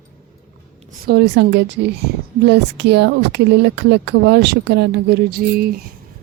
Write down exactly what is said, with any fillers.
Sorry संगत जी, bless किया उसके लिए लख लख बार शुक्राना गुरु जी।